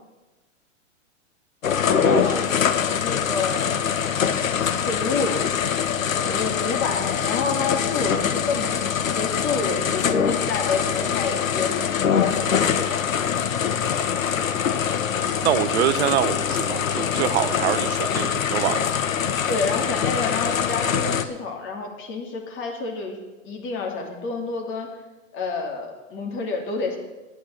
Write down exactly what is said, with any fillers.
那我觉得现在我们最好的还是选那个车吧。对，然后选那个，然后加新系统，然后平时开车就一定要小心。多伦多跟呃蒙特利尔都得